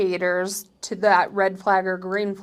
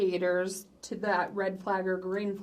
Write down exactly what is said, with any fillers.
indicators to that red flag or green